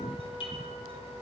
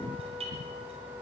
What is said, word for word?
(no speech)